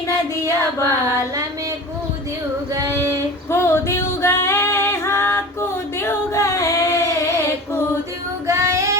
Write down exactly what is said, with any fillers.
नदिया बाल में कूद गए कूद गए हाँ कूद गए कूद गए